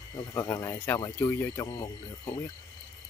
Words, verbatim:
Thằng này sao mà chui vô trong mùng được không biết.